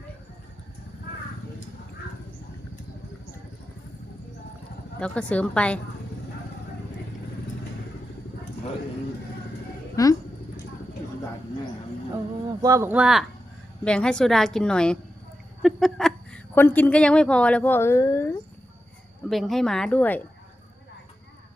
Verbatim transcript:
เราก็เสริมไปหืมโอ้พ่อบอกว่าแบ่งให้โซดากินหน่อย คนกินก็ยังไม่พอเลยพ่อเออแบ่งให้หมาด้วย